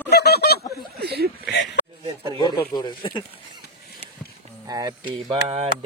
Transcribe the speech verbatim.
Happy birthday.